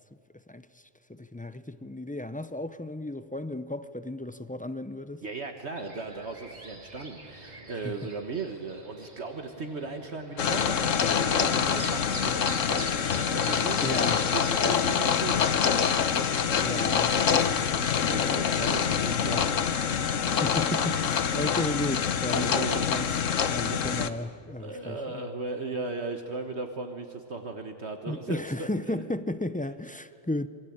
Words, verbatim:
Das ist eigentlich, das hört sich nach einer richtig guten Idee an. Hast du auch schon irgendwie so Freunde im Kopf, bei denen du das sofort anwenden würdest? Ja, ja, klar, da, daraus ist es ja entstanden. Äh, sogar mehrere. Und ich glaube, das Ding würde einschlagen wie die Ja, ja, ich träume davon, wie ich das doch noch in die Tat umsetze. Ja, gut.